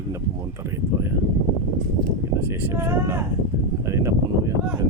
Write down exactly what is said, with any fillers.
na pumunta rito. Ayan, pinasisip-sip namin kanina, puno yan.